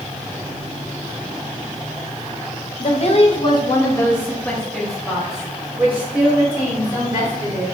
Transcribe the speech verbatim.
The village was one of those sequestered spots which still retain some vestiges